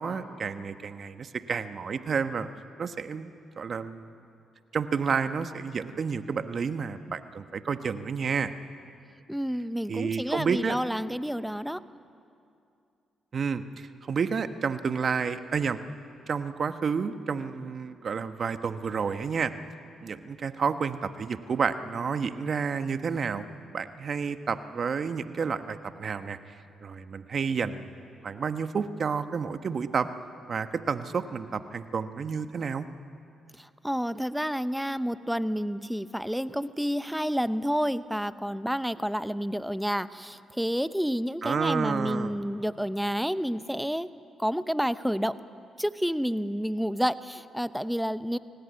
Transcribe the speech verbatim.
á, càng ngày càng ngày nó sẽ càng mỏi thêm và nó sẽ, gọi là, trong tương lai nó sẽ dẫn tới nhiều cái bệnh lý mà bạn cần phải coi chừng đó nha. Ừm, mình cũng Thì chính không là biết vì á lo lắng cái điều đó đó. ừm, không biết á, trong tương lai ê, nhầm, trong quá khứ, trong, gọi là, vài tuần vừa rồi á nha, những cái thói quen tập thể dục của bạn nó diễn ra như thế nào? Bạn hay tập với những cái loại bài tập nào nè? Rồi mình hay dành khoảng bao nhiêu phút cho cái mỗi cái buổi tập và cái tần suất mình tập hàng tuần nó như thế nào? Ờ, thật ra là nha, một tuần mình chỉ phải lên công ty hai lần thôi và còn ba ngày còn lại là mình được ở nhà. Thế thì những cái ngày mà À! mình được ở nhà ấy, mình sẽ có một cái bài khởi động trước khi mình mình ngủ dậy. Ờ, tại vì là nếu